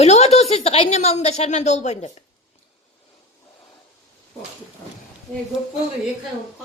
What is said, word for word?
Öyle o sizdik annem alında şarmanda olmayın hep. Ee, göp oluyor, yıkayalım.